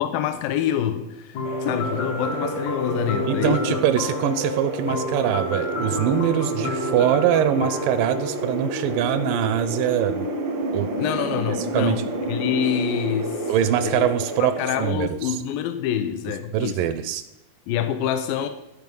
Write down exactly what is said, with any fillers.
Bota a máscara aí, ô. Sabe? Bota a máscara aí, ô Lazareno. Então, aí, tipo, você, quando você falou que mascarava, os números de fora eram mascarados para não chegar na Ásia. Ou não, não, não, não. Especificamente. Não. Eles. Ou eles mascaravam os próprios mascaravam números. Os números deles, os é. números isso. deles. E a população